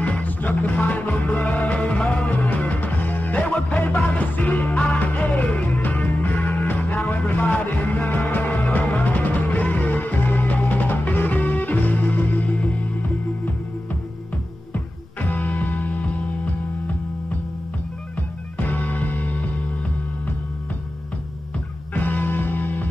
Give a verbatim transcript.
struck the final blow. They were paid by the C I A. Now everybody knows.